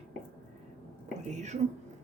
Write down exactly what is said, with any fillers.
поріжу.